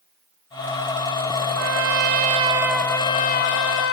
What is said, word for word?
(no speech)